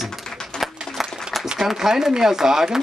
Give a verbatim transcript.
Es kann keiner mehr sagen,